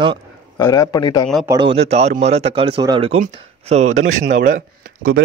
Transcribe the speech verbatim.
Rape பண்ணிட்டாங்கன்னா படம் வந்து தாறுமாறாக தக்காளி சோறாக இருக்கும். ஸோ தனுஷ் விட குபேர